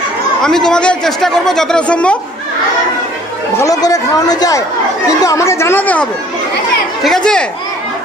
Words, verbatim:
আমি তোমাদের চেষ্টা করব যতটা সম্ভব ভালো করে খাওয়ানো যায়, কিন্তু আমাকে জানাতে হবে, ঠিক আছে?